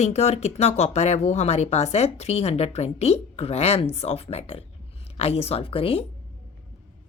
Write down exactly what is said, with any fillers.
Zinc है और कितना कॉपर है वो हमारे पास है three hundred twenty grams of metal. आइए सॉल्व करें।